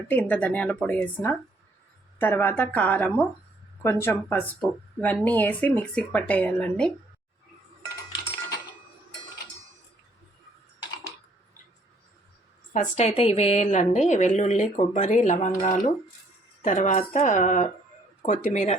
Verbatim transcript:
ఇంత ధనియాల పొడి వేసిన తర్వాత కారము, కొంచెం పసుపు ఇవన్నీ వేసి మిక్సీకి పట్టేయాలండి. ఫస్ట్ అయితే ఇవి వేయాలండి, వెల్లుల్లి, కొబ్బరి, లవంగాలు, తర్వాత కొత్తిమీర